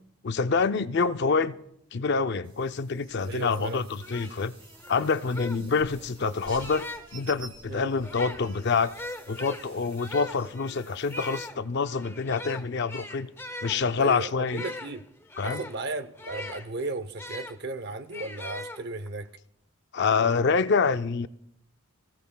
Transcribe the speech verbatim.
وصدقني ليهم فوائد كبيره قوي يعني. كويس انت جيت سالتني على موضوع التخطيط، فاهم؟ عندك من البنفيتس بتاعت الحوار ده ان انت بتقلل التوتر بتاعك وتوت- وتوفر فلوسك، عشان انت خلاص انت منظم الدنيا هتعمل ايه، هتروح فين، مش شغال طيب بقول عشوائي. لك ايه، فاهم؟ اخد معايا ادويه ومسكنات وكده من عندي ولا اشتري من هناك؟ آه راجع